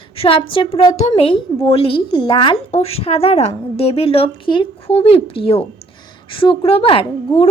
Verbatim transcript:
সবচেয়ে প্রথমেই বলি, লাল ও সাদা রং দেবী লক্ষ্মীর খুবই প্রিয়। শুক্রবার গুরু